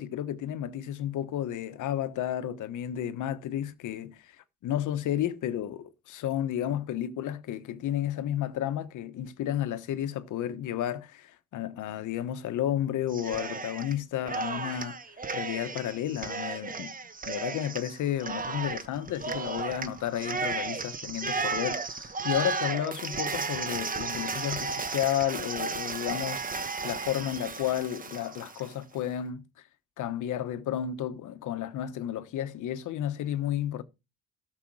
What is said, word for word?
y creo que tiene matices un poco de Avatar o también de Matrix, que no son series, pero son, digamos, películas que, que tienen esa misma trama que inspiran a las series a poder llevar a, a, digamos, al hombre o al protagonista a una realidad paralela. Me, de verdad que me parece muy interesante, así que lo voy a anotar ahí dentro de las listas pendientes por ver. Y ahora que hablabas un poco sobre la inteligencia artificial, o, o, digamos, la forma en la cual la- las cosas pueden cambiar de pronto con las nuevas tecnologías y eso, hay una serie muy importante